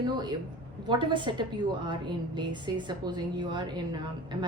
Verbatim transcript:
You know, if, whatever setup you are in, say supposing you are in um, America,